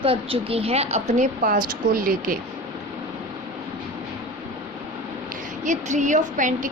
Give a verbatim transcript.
कर चुकी हैं अपने पास्ट को लेके। ये थ्री ऑफ पेंटिकल्स